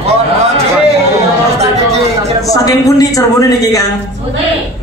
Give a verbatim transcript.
Saking pundi cerbone niki Kang?